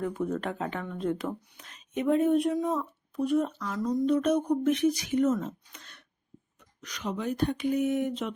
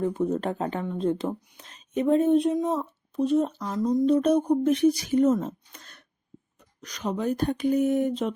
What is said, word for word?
পুজোটা কাটানো যেত। এবারে ওই জন্য পুজোর আনন্দটাও খুব বেশি ছিল না। সবাই থাকলে যত